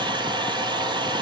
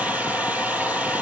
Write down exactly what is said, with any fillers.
(no speech)